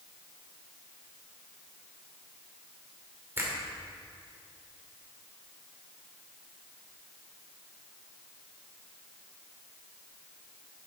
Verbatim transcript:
(no speech)